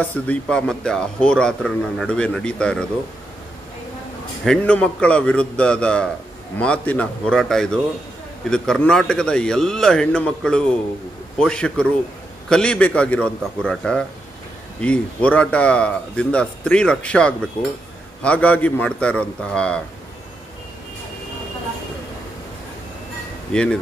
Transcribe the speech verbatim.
ಸುದೀಪ ಮತ್ತು ಅಹೋರಾತ್ರನ ನಡುವೆ ನಡೀತಾ ಇರೋದು ಹೆಣ್ಣು ಮಕ್ಕಳ ವಿರುದ್ಧದ ಮಾತಿನ ಹೋರಾಟ. ಇದು ಇದು ಕರ್ನಾಟಕದ ಎಲ್ಲ ಹೆಣ್ಣು ಮಕ್ಕಳು ಪೋಷಕರು ಕಲಿಬೇಕಾಗಿರುವಂಥ ಹೋರಾಟ. ಈ ಹೋರಾಟದಿಂದ ಸ್ತ್ರೀ ರಕ್ಷೆ ಆಗಬೇಕು, ಹಾಗಾಗಿ ಮಾಡ್ತಾ ಇರುವಂತಹ ಏನಿದೆ